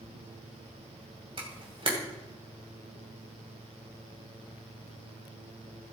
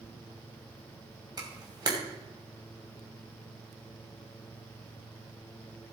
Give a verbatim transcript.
(no speech)